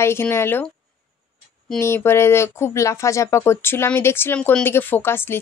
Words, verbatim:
এখানে এলো, নিয়ে পরে খুব লাফাঝাপা করছিল। আমি দেখছিলাম কোন দিকে ফোকাস